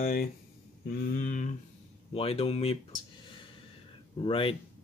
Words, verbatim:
Mm, why don't we put right